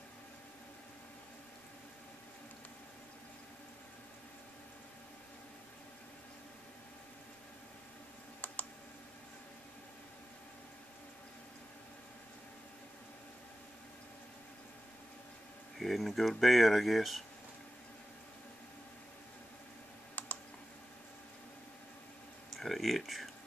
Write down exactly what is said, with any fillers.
Heading to go to bed, I guess. Got an itch.